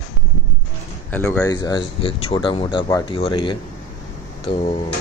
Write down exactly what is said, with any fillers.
hello guys, आज एक छोटा मोटा पार्टी हो रही है तो